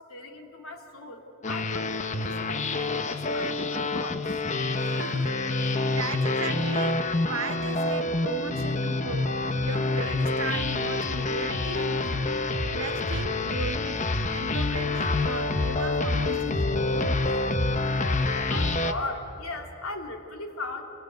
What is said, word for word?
staring into my soul. I That's exactly why they say don't shrink to grow. Your brain start watching reality. Next thing you will be implementing your never from decision. Oh my god, yes, I literally found